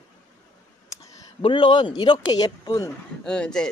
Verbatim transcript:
물론 이렇게 예쁜 어, 이제